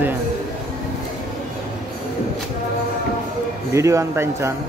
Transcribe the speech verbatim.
Video on Tanchan.